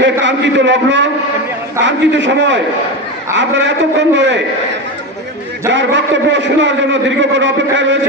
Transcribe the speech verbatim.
কাঙ্ক্ষিত লগ্ন কাঙ্ক্ষিত সময় আপনারা এতক্ষণ ধরে যার বক্তব্য শোনার জন্য দীর্ঘক্ষণ অপেক্ষায় রয়েছে।